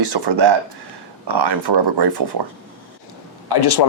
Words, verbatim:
So for that, uh, I'm forever grateful for. I just want